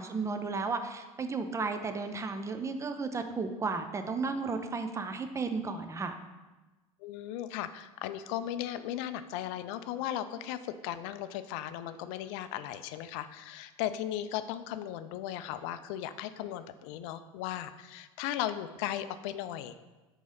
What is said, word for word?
คำนวณดูแล้วอะไปอยู่ไกลแต่เดินทางเยอะเนี่ยก็คือจะถูกกว่าแต่ต้องนั่งรถไฟฟ้าให้เป็นก่อนน่ะค่ะอืมค่ะอันนี้ก็ไม่แน่ไม่น่าหนักใจอะไรเนาะเพราะว่าเราก็แค่ฝึกการนั่งรถไฟฟ้าเนาะมันก็ไม่ได้ยากอะไรใช่ไหมคะแต่ทีนี้ก็ต้องคำนวณด้วยอะค่ะว่าคืออยากให้คำนวณแบบนี้เนาะว่าถ้าเราอยู่ไกลออกไปหน่อย